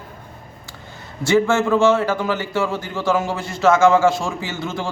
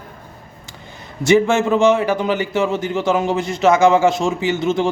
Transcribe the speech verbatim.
jet বায়ু প্রবাহ এটা তোমরা লিখতে পারবো দীর্ঘ তরঙ্গ বিশিষ্ট আঁকাবাঁকা সরপিল দ্রুত